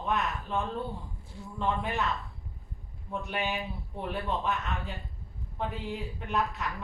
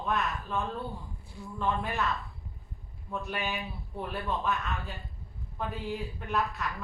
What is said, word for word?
ว่าร้อนรุ่มนอนไม่หลับหมดแรงปู่เลยบอกว่าเอาเนี่ยพอดีเป็นรับขัน